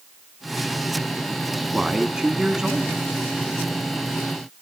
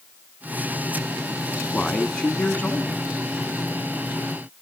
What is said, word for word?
Why two years old?